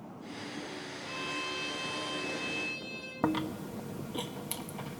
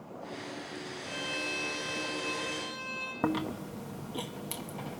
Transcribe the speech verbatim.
(no speech)